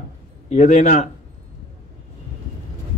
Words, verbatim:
ఏదైనా